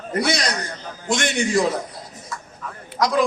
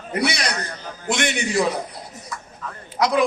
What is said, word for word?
உதயநிதியோட. அப்புறம்